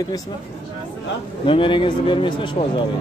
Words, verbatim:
Etmesizmi? Nomeringizni bermaysizmi, ish hozir?